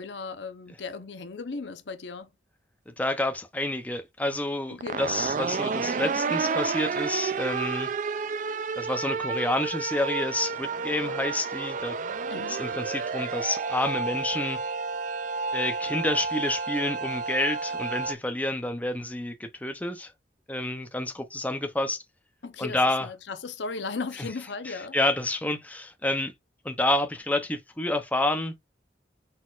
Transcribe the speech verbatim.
ähm, der irgendwie hängen geblieben ist bei dir? Da gab es einige. Also Okay. das, was so das letztens passiert ist, ähm, das war so eine koreanische Serie, Squid Game heißt die. Da geht es Mhm. im Prinzip darum, dass arme Menschen äh, Kinderspiele spielen um Geld und wenn sie verlieren, dann werden sie getötet. Ähm, ganz grob zusammengefasst. Okay, Und das ist 'ne da krasse Storyline auf jeden Fall, ja. ja, das schon. Ähm, und da habe ich relativ früh erfahren